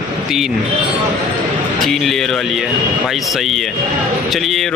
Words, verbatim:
तीन तीन लेयर वाली है भाई, सही है। चलिए